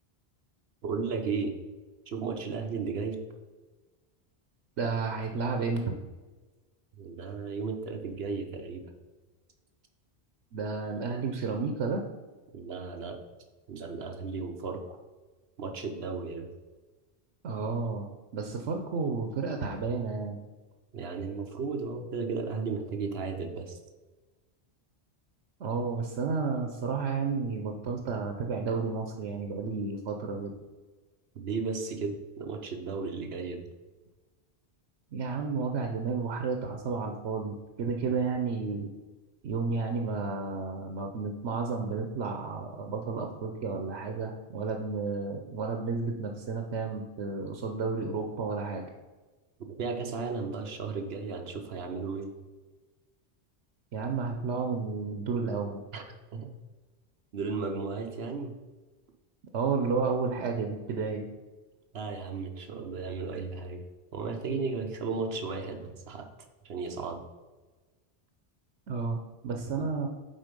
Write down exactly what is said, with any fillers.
بقول لك ايه؟ شوف ماتش الاهلي اللي جاي. ده هيتلعب امتى؟ ده يوم الثلاث الجاي تقريبا. ده الاهلي وسيراميكا ده. لا لا، ده الاهلي وفاركو، ماتش الدوري يعني. اه بس فاركو فرقة تعبانة يعني. يعني المفروض هو كده كده الاهلي محتاج يتعادل بس. اه بس انا الصراحة يعني بطلت اتابع دوري مصر يعني بقالي فترة كده. ليه بس كده؟ ده ماتش الدوري اللي جاي ده. يا عم وجع دماغ وحرقة أعصاب على الفاضي كده كده يعني. يوم يعني ما ما بنتمعظم بنطلع بطل أفريقيا ولا حاجة ولا بن ولا بنثبت نفسنا فاهم في- قصاد دوري أوروبا ولا حاجة. فيها كاس عالم بقى الشهر الجاي، هنشوف هيعملوا ايه. يا عم هيطلعوا من الدور الأول. دول المجموعات يعني. اه اللي هو أول حاجة البداية. لا يا عم، ان شاء الله يعملوا اي حاجه. هم محتاجين يكسبوا ماتش واحد بس حتى عشان يصعدوا. اه بس انا